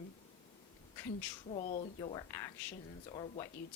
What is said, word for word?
control your actions or what you